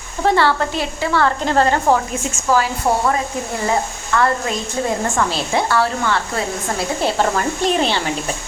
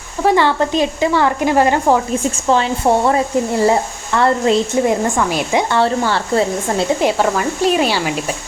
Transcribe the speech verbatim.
അപ്പോൾ നാൽപ്പത്തി എട്ട് മാർക്കിന് പകരം ഫോർട്ടി സിക്സ് പോയിൻറ്റ് ഫോർ ഒക്കെ ഉള്ള ആ ഒരു റേറ്റിൽ വരുന്ന സമയത്ത്, ആ ഒരു മാർക്ക് വരുന്ന സമയത്ത് പേപ്പർ വൺ ക്ലിയർ ചെയ്യാൻ വേണ്ടി പറ്റും.